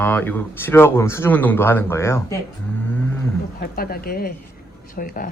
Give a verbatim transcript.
아, 이거 치료하고 그럼 수중 운동도 하는 거예요? 네. 음. 발바닥에 저희가